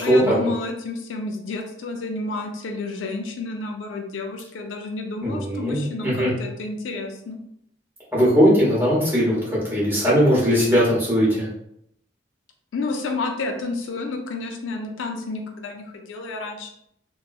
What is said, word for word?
Я Что там? думала, этим всем с детства занимаются или женщины, наоборот, девушки. Я даже не думала, что Нет. мужчинам Мгм. как-то это интересно. А вы ходите на танцы или вот как-то, или сами, может, для себя танцуете? Ну, сама-то я танцую, но, конечно, я на танцы никогда не ходила. Я раньше